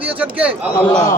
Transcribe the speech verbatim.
দিয়েছেন কে? আল্লাহ।